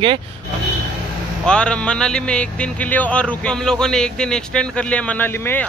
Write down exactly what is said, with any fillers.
और मनाली में एक दिन के लिए और रुके। हम लोगों ने एक दिन एक्सटेंड कर लिया मनाली में।